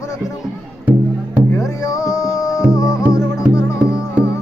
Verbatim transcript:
ഏറിയോ